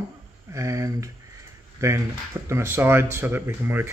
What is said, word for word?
and then put them aside so that we can work